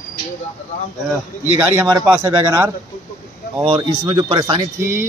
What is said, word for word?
ये गाड़ी हमारे पास है वैगन आर, और इसमें जो परेशानी थी